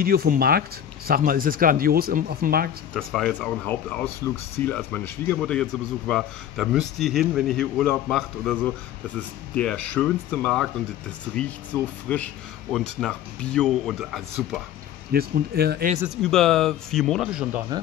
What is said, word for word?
Video vom Markt. Sag mal, ist es grandios auf dem Markt? Das war jetzt auch ein Hauptausflugsziel, als meine Schwiegermutter hier zu Besuch war. Da müsst ihr hin, wenn ihr hier Urlaub macht oder so. Das ist der schönste Markt und das riecht so frisch und nach Bio und alles super. Yes, und äh, er ist jetzt über vier Monate schon da, ne?